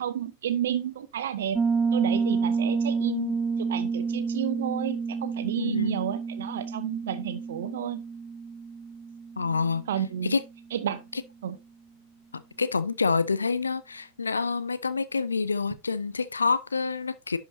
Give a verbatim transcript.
không, yên minh cũng khá là đẹp. Chỗ đấy thì bà sẽ check-in, chụp ảnh, kiểu, chill chill thôi, sẽ không phải đi Ừm. nhiều ấy, tại nó ở trong gần thành phố thôi. Ờ, Còn thì cái ê, bạn cái ừ. ờ, cái cổng trời tôi thấy nó nó mấy có mấy cái video trên TikTok á, nó, kiểu